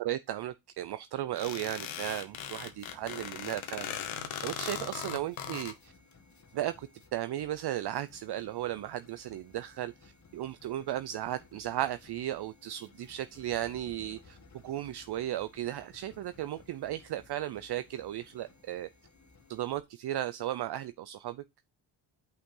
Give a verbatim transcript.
طريقة تعاملك محترمة أوي يعني، إنها ممكن الواحد يتعلم منها فعلًا. طب أنتِ شايفة أصلًا لو أنتِ بقى كنتِ بتعملي مثلًا العكس بقى، اللي هو لمّا حد مثلًا يتدخّل يقوم تقومي بقى مزعّق مزعّقة فيه أو تصُدّيه بشكل يعني هجومي شوية أو كده، ه شايفة ده كان ممكن بقى يخلق فعلًا مشاكل أو يخلق آآ صدامات كتيرة سواء مع أهلِك أو صحابِك؟